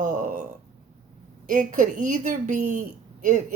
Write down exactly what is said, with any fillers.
Uh, it could either be, it,